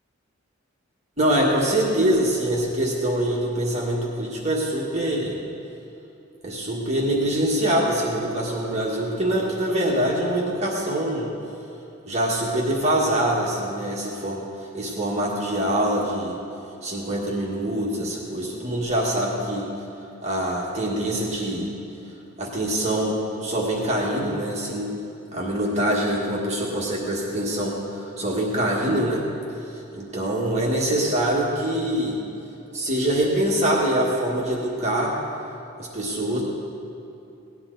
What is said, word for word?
Não, é com certeza, assim, essa questão aí do pensamento crítico é super, é super negligenciada, assim, na educação no Brasil, porque na, que, na verdade é uma educação já super defasada, assim, né? Esse, for- esse formato de aula de cinquenta minutos, essa coisa, todo mundo já sabe que a tendência de atenção só vem caindo, né? Assim, a minutagem que uma pessoa consegue prestar atenção só vem caindo, né? Então é necessário que seja repensada aí a forma de educar as pessoas